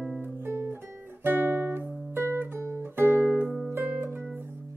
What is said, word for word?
(no speech)